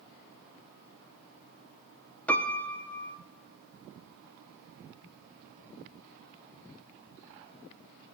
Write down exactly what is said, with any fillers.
(no speech)